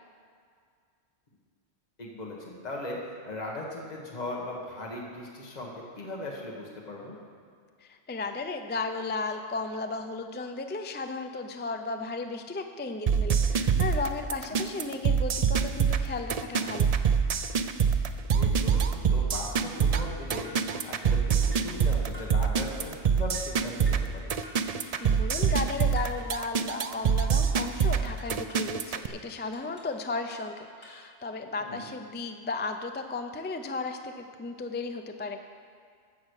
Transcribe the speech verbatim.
ঠিক বলেছেন। তাহলে রাডার চিত্রে ঝড় বা ভারী বৃষ্টির সংকেত কিভাবে আসলে বুঝতে পারবো? রাডারে গাঢ় লাল, কমলা বা হলুদ রং দেখলে সাধারণত ঝড় বা ভারী বৃষ্টির একটা ইঙ্গিত মেলে। আর রঙের পাশাপাশি মেঘের গতিপথও কিন্তু খেয়াল রাখাটা ভালো। বুঝতে পেরেছি। তো বাস্তব উদাহরণ দিলে আসলে একটু সুবিধা হতো যে রাডার থেকে কিভাবে সিদ্ধান্ত নিতে পারি? ধরুন রাডারে গাঢ় লাল বা কমলা রং অংশ ঢাকায় ঢুকে গেছে, এটা সাধারণত ঝড়ের সংকেত। তবে হুম। বাতাসের দিক বা আর্দ্রতা কম থাকলে ঝড় আসতে কিন্তু দেরি হতে পারে।